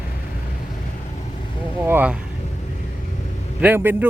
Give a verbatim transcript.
โอ้เริ่มเป็นรู